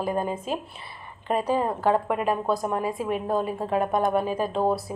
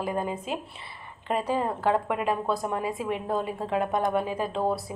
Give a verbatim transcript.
లేదనేసి ఇక్కడైతే గడప పెట్టడం కోసం అనేసి విండోలు ఇంకా గడపలు అవన్నీ అయితే డోర్స్